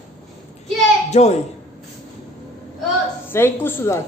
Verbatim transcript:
Joy. Saya kusulat.